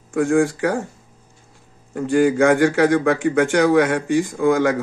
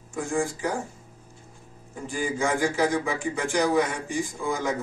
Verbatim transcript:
तो जो इसका जो गाजर का जो बाकी बचा हुआ है पीस वो अलग